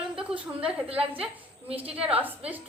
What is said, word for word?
তো খুব সুন্দর খেতে লাগছে, মিষ্টিটার রস বেশ